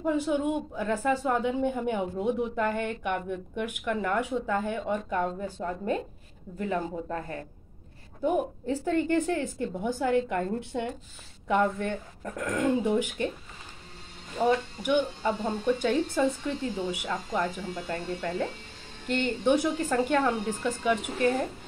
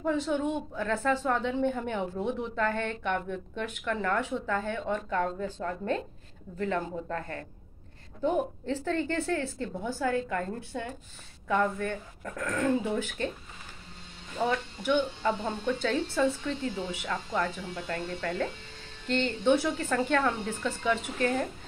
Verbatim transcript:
फलस्वरूप रसास्वादन में हमें अवरोध होता है, काव्योत्कर्ष का नाश होता है और काव्य स्वाद में विलंब होता है। तो इस तरीके से इसके बहुत सारे काइंड्स हैं काव्य दोष के। और जो अब हमको चरित संस्कृति दोष आपको आज हम बताएंगे। पहले कि दोषों की संख्या हम डिस्कस कर चुके हैं,